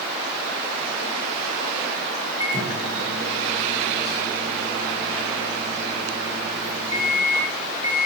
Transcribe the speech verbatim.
(no speech)